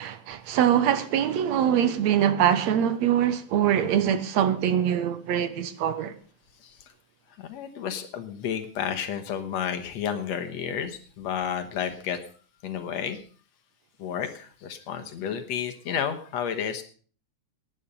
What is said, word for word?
So, has painting always been a passion of yours, or is it something you rediscovered? It was a big passion of my younger years, but life got in the way. Work, responsibilities, you know how it is.